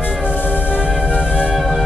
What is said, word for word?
(no speech)